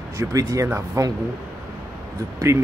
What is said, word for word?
je peux dire un avant-goût de premier